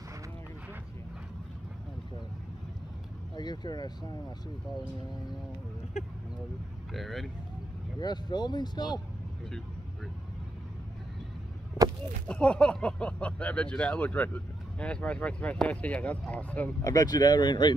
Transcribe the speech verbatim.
I don't get a chance yet. Okay. I give her that sign, I see if I have anything on. Okay, ready? You guys filming still? One, two, three. I bet you that looked right. That's right, right, right, right. Yeah, that's awesome. I bet you that ain't right.